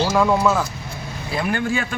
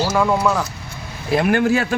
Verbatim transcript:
હું નાનો માણસ એમને રહ્યા